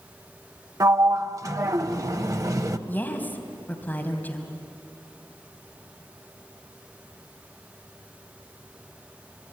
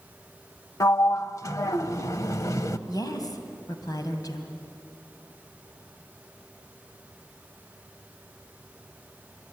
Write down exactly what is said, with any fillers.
Yes, replied Ojo.